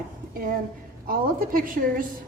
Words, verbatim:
And all of the pictures